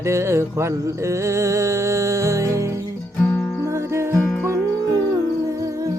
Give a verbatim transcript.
เด้อควันเอ้ย